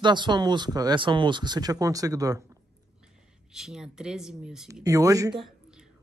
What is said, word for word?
da sua música, essa música, você tinha quantos seguidores? Tinha treze mil seguidores. E hoje?